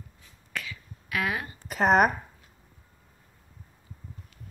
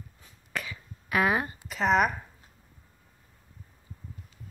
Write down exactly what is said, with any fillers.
K. A. K.